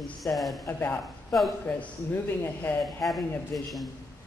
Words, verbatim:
said about focus, moving ahead, having a vision.